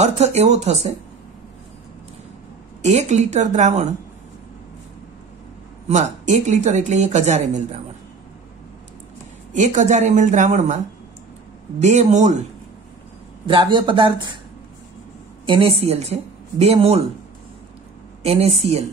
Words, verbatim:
अर्थ एवो थशे एक लीटर द्रावण में एक लीटर एटले एक हजार एमएल द्रावण एक हजार एमएल द्रावण में बे मोल द्राव्य पदार्थ एनएसीएल छे बे मोल एनएसीएल